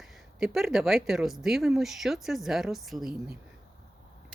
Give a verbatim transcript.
Тепер давайте роздивимося, що це за рослини.